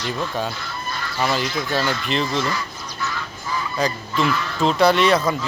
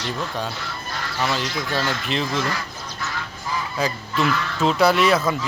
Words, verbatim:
দিব, কারণ আমার ইউটিউব চ্যানেলের ভিউগুলো একদম টোটালি এখন